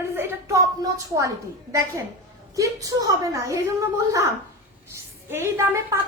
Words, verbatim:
এটা top notch quality, দেখেন কিচ্ছু হবে না। এই জন্য বললাম এই দামে